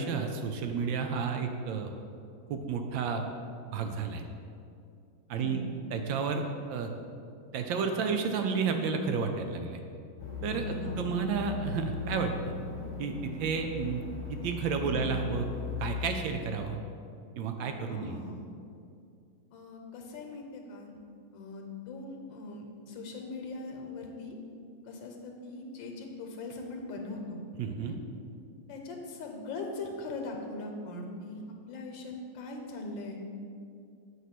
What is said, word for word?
आयुष्यात social media हा एक अ, खूप मोठा भाग झालाय आणि त्याच्यावर अ, त्याच्यावरचं आयुष्यच हल्ली आपल्याला खरं वाटायला लागलंय. तर अ, तुम्हाला काय वाटतं, की तिथे अं, किती खरं बोलायला हवं? काय-काय शेअर करावं? किंवा काय करू नये? हां. अ, कसं आहे माहिती आहे का? अ, दोन अ, सोशल मीडियावरती कसं असतं, की जे-जे प्रोफाइल्स आपण बनवतो हं, हं. त्याच्यात सगळंच जर खरं दाखवलं आपण, की आपल्या आयुष्यात काय चाललंय